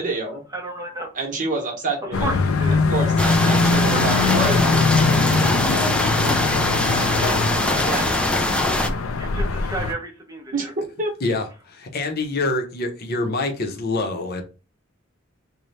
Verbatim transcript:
video. I don't really know. And she was upset. Of course. Of course. You just described every Sabine video. Yeah. Andy, your your your mic is low at